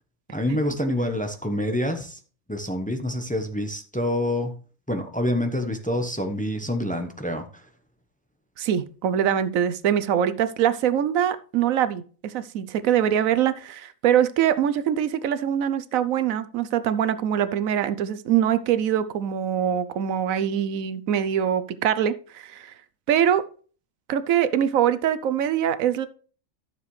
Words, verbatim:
A mí me gustan igual las comedias de zombies. No sé si has visto, bueno, obviamente has visto Zombie, Zombieland, creo. Sí, completamente, es de mis favoritas. La segunda no la vi, es así, sé que debería verla, pero es que mucha gente dice que la segunda no está buena, no está tan buena como la primera, entonces no he querido como, como ahí medio picarle, pero creo que mi favorita de comedia es